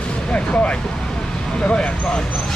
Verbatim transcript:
Ja, it's fine. It's fine.